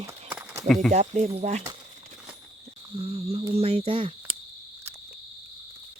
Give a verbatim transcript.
บ่ได้จับเด้หมู่บ้านอ๋อมาอุ้มไหมจ้า